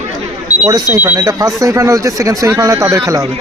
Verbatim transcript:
পরের সেমিফাইনাল, এটা first semifinal হচ্ছে, সেকেন্ড সেমিফাইনালে তাদের খেলা হবে।